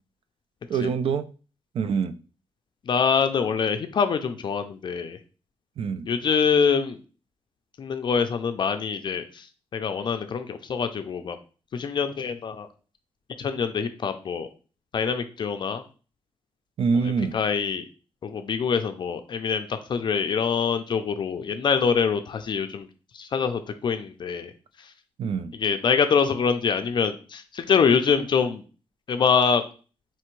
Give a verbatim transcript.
요 그치? 정도? 응, 음, 나는 원래 힙합을 좀 좋아하는데, 음, 요즘 듣는 거에서는 많이 이제 내가 원하는 그런 게 없어가지고, 막 구십 년대나 이천 년대 힙합, 뭐, 다이나믹 듀오나, 뭐, 음, 에픽하이, 그리고 미국에선 뭐, 에미넴, 닥터 드레 이런 쪽으로 옛날 노래로 다시 요즘 찾아서 듣고 있는데, 음, 이게 나이가 들어서 그런지 아니면 실제로 요즘 좀 음악